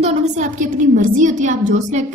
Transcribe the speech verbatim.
दोनों में से आपकी अपनी मर्जी होती है, आप जो सिलेक्ट